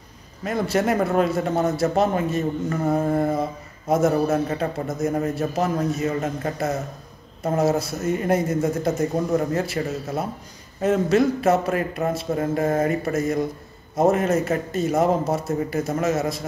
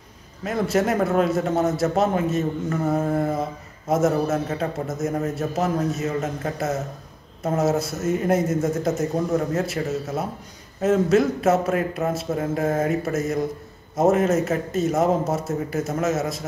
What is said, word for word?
மேலும் Chennai metro rail திட்டமானது Japan வங்கி ஆதரவுடன் கட்டப்பட்டது. எனவே ஜப்பான் வங்கிகளுடன் கட்ட தமிழக அரசு இணைந்து இந்த திட்டத்தை கொண்டு வர முயற்சி எடுக்கலாம். மேலும் பில்ட் ஆப்ரேட் டிரான்ஸ்ஃபர் என்ற அடிப்படையில் அவர்களை கட்டி லாபம் பார்த்துவிட்டு தமிழக அரசு